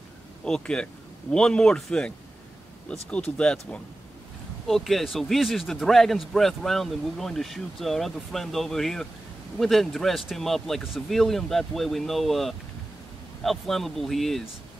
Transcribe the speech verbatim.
Okay, one more thing. Let's go to that one. Okay, so this is the Dragon's Breath round, and we're going to shoot our other friend over here. We went ahead and dressed him up like a civilian, that way we know uh, how flammable he is.